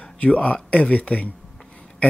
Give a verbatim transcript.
You are everything.